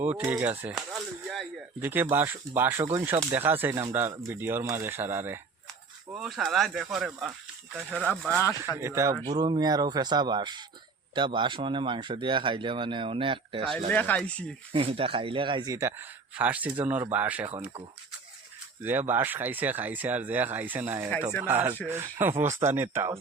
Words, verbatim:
ও ঠিক আছে দেখে বাস বাসগুন সব দেখাছেন আমরা ভিডিওর মাঝে সারারে ও সারা দেখো রে বাস এটা সারা বাস খালি এটা বুড়ো মিয়ার ও ফেসা বাস এটা বাস মানে মাংস দিয়া খাইলে মানে অনেক টেস্ট খাইলে খাইছি এটা খাইলে খাইছি এটা ফার্স্ট সিজনের বাস এখন কো যে বাস খাইছে খাইছে আর যে খাইছে না এত অবস্থা নেই তাও